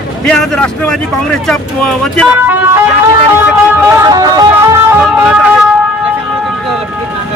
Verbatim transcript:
मी आज राष्ट्रवादी काँग्रेसच्या वतीनं या ठिकाणी